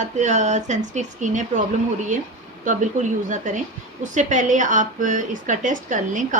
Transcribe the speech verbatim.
Sensitive skin है, problem हो रही है, तो आप बिल्कुल यूज़ ना करें। उससे पहले आप इसका टेस्ट कर लें।